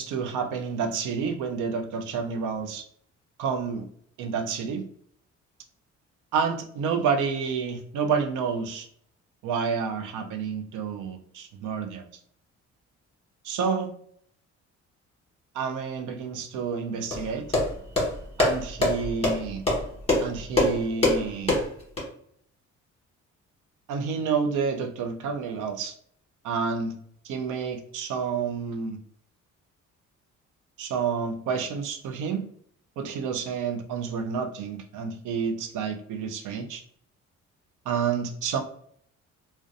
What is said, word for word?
to happen in that city when the Doctor Chernivals come in that city, and nobody nobody knows why are happening those murders. So Amen begins to investigate, and he and he and he know the Doctor Carnivals, and he make some some questions to him, but he doesn't answer nothing, and it's like very strange. And so